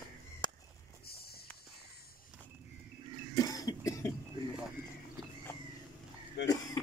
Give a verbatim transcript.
Good.